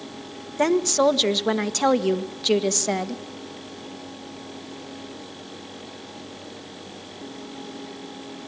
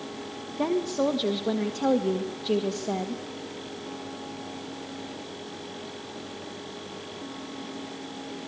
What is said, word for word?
Then soldiers when I tell you, Judas said.